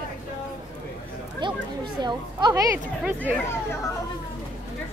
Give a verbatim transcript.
Yep, for sale. Oh, hey, it's a frisbee.